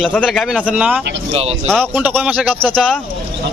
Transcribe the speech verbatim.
তাদের গাভিন আছেন না? কোনটা কয় মাসের গাব চাচা?